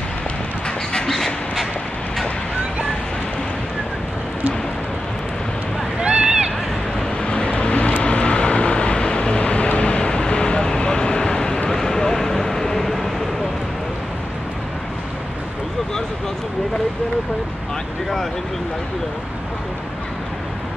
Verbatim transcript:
Gør det så flot som virker det ikke dernede på et? Nej, det ligger hen til en langtid derovre. Okay.